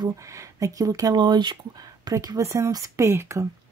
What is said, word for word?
daquilo que é lógico, para que você não se perca.